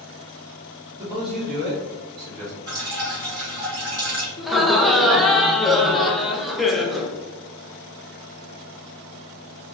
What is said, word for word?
Suppose you do it, suggested.